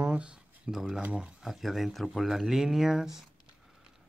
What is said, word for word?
doblamos hacia adentro por las líneas,